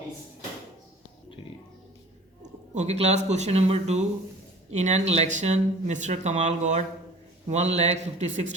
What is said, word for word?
Okay class, question number two. In an election, Mister Kamal got one lakh fifty-six